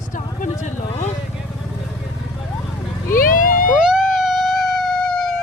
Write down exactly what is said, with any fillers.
Stop on it,